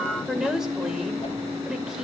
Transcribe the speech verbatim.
For nosebleed, put a key